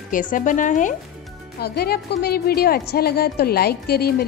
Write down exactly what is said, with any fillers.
कैसा बना है। अगर आपको मेरी वीडियो अच्छा लगा तो लाइक करिए, मेरी